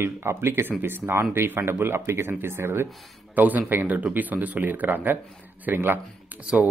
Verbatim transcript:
Application fees நான் refundable application ஃபீஸ்ங்கிறது thousand five hundred rupees வந்து சொல்லியிருக்கிறாங்க. சரிங்களா? ஸோ